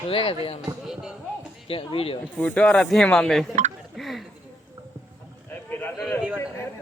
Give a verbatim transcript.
నువ్వే కదా video photo రతి మంది